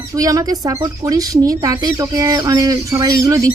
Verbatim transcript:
তুই আমাকে সাপোর্ট করিস নি, তাতেই তোকে মানে সবাই এগুলো